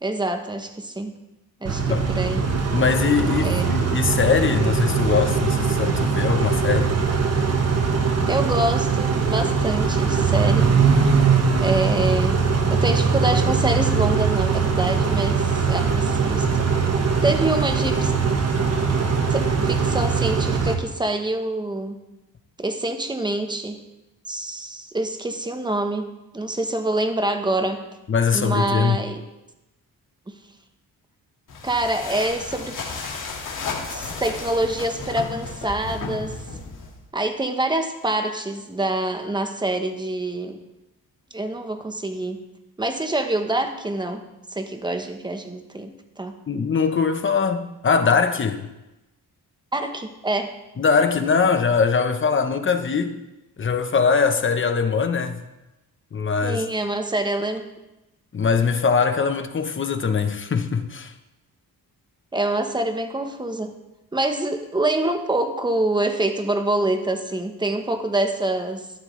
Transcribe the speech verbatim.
Exato, acho que sim. Acho que é por aí. Mas e, É. e, e série? Não sei se tu gosta, não sei se tu vê alguma série. Eu gosto bastante de série. É, eu tenho dificuldade com séries longas, na verdade, mas ah, assisto. Teve uma de ps- ficção científica que saiu recentemente. Eu esqueci o nome. Não sei se eu vou lembrar agora. Mas é sobre o quê? Mas, cara, é sobre tecnologias super avançadas. Aí tem várias partes da, na série de. Eu não vou conseguir. Mas você já viu Dark? Não. Você que gosta de viagem no tempo, tá? Nunca ouvi falar. Ah, Dark? Dark? É. Dark, não, já, já ouvi falar, nunca vi. Já ouvi falar, é a série alemã, né? Mas, Sim, é uma série alemã. mas me falaram que ela é muito confusa também. É uma série bem confusa. Mas lembra um pouco o efeito borboleta, assim. Tem um pouco dessas.